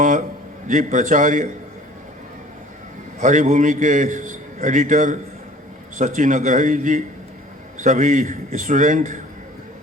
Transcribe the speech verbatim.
જે प्राचार्य हरिभूमि के एडिटर सचिन अग्रही जी, सभी स्टूडेंट